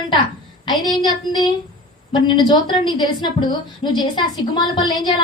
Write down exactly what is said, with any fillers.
అంట. అయినా ఏం చేస్తుంది? మరి నిన్ను చూస్తున్నా నీకు తెలిసినప్పుడు నువ్వు చేసే ఆ సిగ్గుమాల పనులు ఏం చేయాలి?